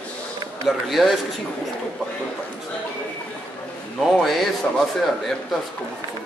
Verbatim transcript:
La realidad es que es injusto para todo el país. No es a base de alertas como se